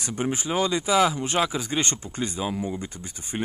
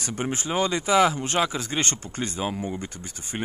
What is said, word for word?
Sem premišljeval, da je ta možakar zgrešil poklic, da on bi mogel biti v bistvu film.